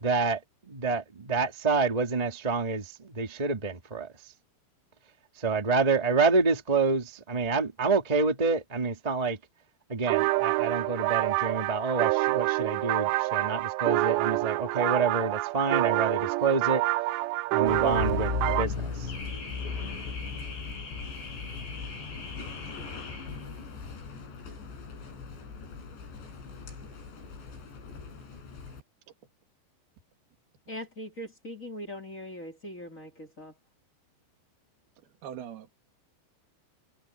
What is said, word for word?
that that that side wasn't as strong as they should have been for us. So I'd rather I'd rather disclose. I mean, I'm I'm okay with it. I mean, it's not like, again, I, I don't go to bed and dream about, oh, I sh what should I do? Should I not disclose it? I'm just like, okay, whatever, that's fine. I'd rather disclose it and move on with business. Anthony, if you're speaking, we don't hear you. I see your mic is off. Oh, no.